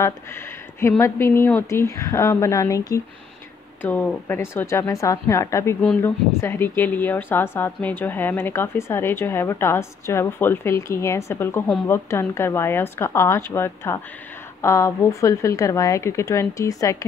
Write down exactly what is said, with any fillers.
हिम्मत भी नहीं होती बनाने की, तो मैंने सोचा मैं साथ में आटा भी गूंद लूँ सहरी के लिए, और साथ साथ में जो है मैंने काफ़ी सारे जो है वो टास्क जो है वो फुलफ़िल किए हैं। सिपल को होमवर्क डन करवाया, उसका आर्ट वर्क था आ, वो फुलफ़िल करवाया, क्योंकि ट्वेंटी सेकेंड